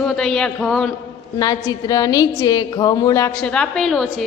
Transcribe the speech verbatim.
તો અહીંયા ઘ ના ચિત્ર નીચે ઘ મૂળાક્ષર આપેલો છે,